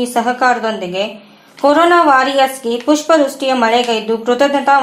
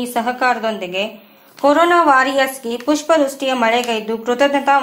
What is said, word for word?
ಈ ಸಹಕಾರದೊಂದಿಗೆ ಕೊರೋನಾ ವಾರಿಯರ್ಸ್ಗೆ ಪುಷ್ಪವೃಷ್ಟಿಯ ಮಳೆಗೈದು ಕೃತಜ್ಞತಾ